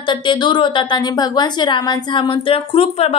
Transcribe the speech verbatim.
तर ते दूर होतात आणि भगवान श्रीरामांचा हा मंत्र खूप प्रभाव